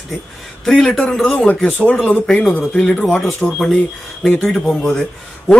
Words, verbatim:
Three லிட்டர்ன்றது உங்களுக்கு ஷோல்டரில் வந்து பெயின் வந்துடும். த்ரீ லிட்டர் வாட்டர் ஸ்டோர் பண்ணி நீங்கள் தூக்கிட்டு போகும்போது